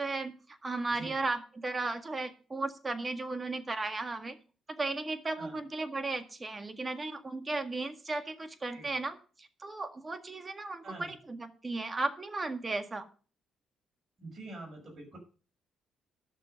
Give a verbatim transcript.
है हमारी जी। और आपकी तरह जो है कोर्स कर लें जो उन्होंने कराया हमें, तो कहीं न कहीं तब वो हाँ। उनके लिए बड़े अच्छे हैं। लेकिन अगर उनके अगेंस्ट जाके कुछ करते जी। हैं ना, तो वो चीज़ें ना उनको बड़ी हाँ। खटकती हैं। आप नहीं मानते ऐसा? जी हाँ, मैं तो बिल्कुल